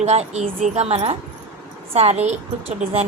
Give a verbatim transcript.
ఈజీగా మన శారీ కుచ్చు డిజైన్